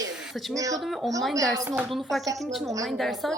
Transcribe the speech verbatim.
Saçımı yapıyordum ve online dersin olduğunu fark ettiğim için online derse